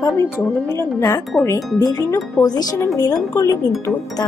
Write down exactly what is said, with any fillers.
ভাবে যৌন মিলন না করে বিভিন্ন পজিশনে মিলন করলে কিন্তু তা